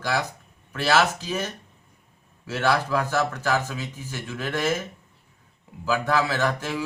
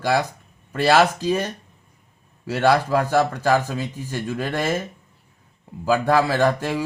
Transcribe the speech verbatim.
प्रयास किए। वे राष्ट्रभाषा प्रचार समिति से जुड़े रहे। वर्धा में रहते हुए